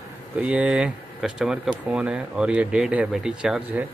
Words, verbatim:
तो ये कस्टमर का फ़ोन है और ये डेड है, बैटरी चार्ज है।